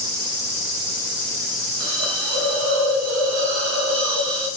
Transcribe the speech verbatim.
(no speech)